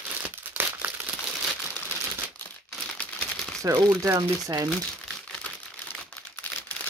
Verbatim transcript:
So all down this end.